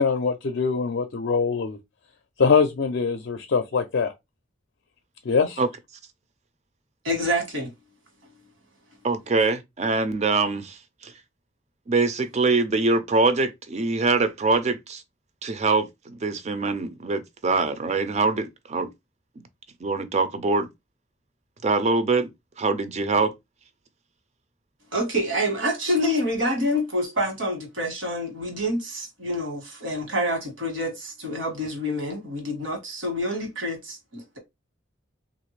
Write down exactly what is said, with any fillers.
on what to do and what the role of the husband is or stuff like that. Yes? Okay. Exactly. Okay. And um, basically, the your project, you had a project to help these women with that, right? How did, how, you want to talk about that a little bit? How did you help? Okay, I'm actually, regarding postpartum depression, we didn't, you know, um, carry out a project to help these women. We did not. So we only create